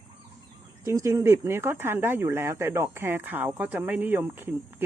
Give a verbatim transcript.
จริงๆดิบนี้ก็ทานได้อยู่แล้วแต่ดอกแครขาวก็จะไม่นิยมกิน